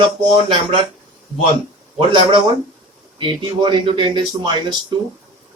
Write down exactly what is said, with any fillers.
upon lambda one. What is lambda one? eighty-one into ten raised to minus two